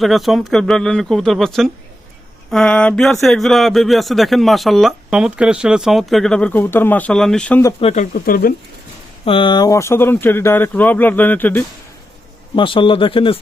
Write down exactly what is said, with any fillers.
টাকা চমৎকার ব্লাড লাইনের কবুতর পাচ্ছেন। বিহারসে এক জোড়া বেবি আছে দেখেন মাশাআল্লাহ, চমৎকারের ছেলে চমৎকার গেটাপের কবুতর মাশাআল্লাহ, নিঃসন্দেহে আপনারা কালেক্ট করতে পারবেন। অসাধারণ টেডি, ডাইরেক্ট র ব্লাড লাইনের টেডি মাশাআল্লাহ দেখেন।